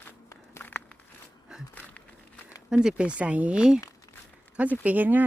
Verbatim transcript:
มันสิไปใส่เขาสิไปเฮ็ดงาน